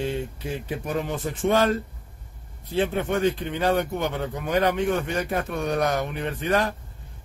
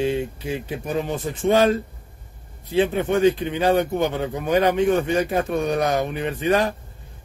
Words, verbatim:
eh, que, que por homosexual siempre fue discriminado en Cuba, pero como era amigo de Fidel Castro desde la universidad,